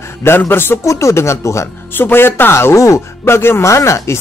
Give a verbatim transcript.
dan bersekutu dengan Tuhan, supaya tahu bagaimana